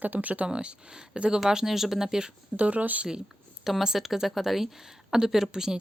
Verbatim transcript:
Za tą przytomność. Dlatego ważne jest, żeby najpierw dorośli tą maseczkę zakładali, a dopiero później